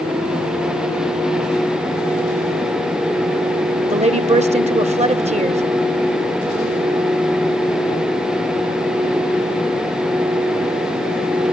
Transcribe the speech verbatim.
The lady burst into a flood of tears.